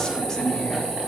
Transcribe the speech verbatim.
Six in here.